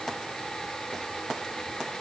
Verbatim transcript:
(no speech)